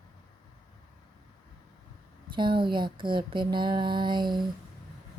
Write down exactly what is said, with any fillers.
เจ้าอยากเกิดเป็นอะไร